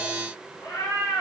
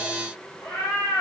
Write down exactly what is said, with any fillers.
(no speech)